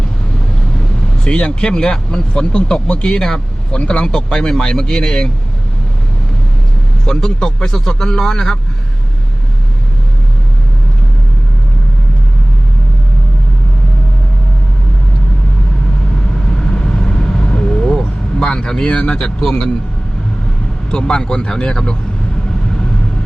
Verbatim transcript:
สีอย่างเข้มเลยมันฝนเพิ่งตกเมื่อกี้นะครับฝนกำลังตกไปใหม่ๆเมื่อกี้นี่เองฝนเพิ่งตกไปสดๆร้อนๆนะครับโอ้บ้านแถวนี้น่าจะท่วมกันท่วมบ้านคนแถวนี้ครับดู